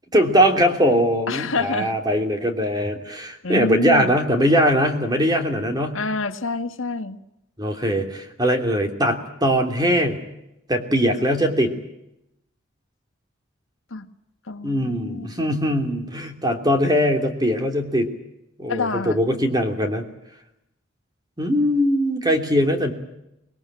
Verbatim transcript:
ถูกต้องครับผมอ่าไปอีกหนึ่งคะแนนอืเนี่ยเหมือนยากนะแต่มไม่ยากนะแต่ไม่ได้ยากขนาดนั้นเนาะอ่าใช่ใช่โอเคอะไรเอ่ยตัดตอนแห้งแต่เปียกแล้วจะติดตัดตออืนมตัดตอนแห้งแต่เปียกแล้วจะติดโอ้กระดาของผมษผมก็คิดหนักเหมือนกันนะอืมใกล้เคียงนะแต่